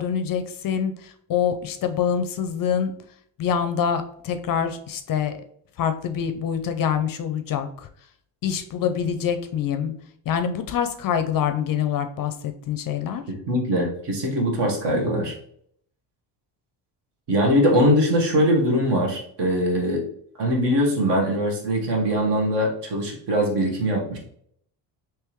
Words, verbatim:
döneceksin. O işte bağımsızlığın bir anda tekrar işte farklı bir boyuta gelmiş olacak. İş bulabilecek miyim? Yani bu tarz kaygılar mı genel olarak bahsettiğin şeyler? Kesinlikle, kesinlikle bu tarz kaygılar. Yani bir de onun dışında şöyle bir durum var. Ee, hani biliyorsun ben üniversitedeyken bir yandan da çalışıp biraz birikim yapmıştım.